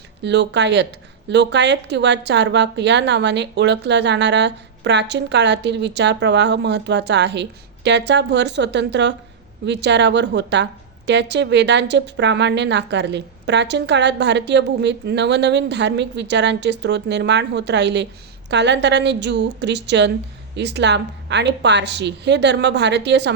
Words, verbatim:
लोकायत लोकायत किंवा चार्वाक या नावाने ओळखला जाणारा प्राचीन काळातील विचार प्रवाह महत्त्वाचा आहे. त्याचा भर स्वतंत्र विचारावर होता. त्याचे वेदांचे प्रामाण्य नाकारले. प्राचीन काळात भारतीय भूमीत नवनवीन धार्मिक विचारांचे स्रोत निर्माण होत राहिले. कालांतराने ज्यू, ख्रिश्चन, इस्लाम आणि पारशी हे धर्म भारतीय समाज